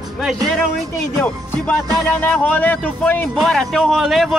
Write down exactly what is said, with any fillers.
Mas geral entendeu, se batalha não é rolê, tu foi embora, teu rolê